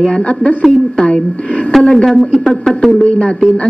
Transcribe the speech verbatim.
At the same time, talagang ipagpatuloy natin ang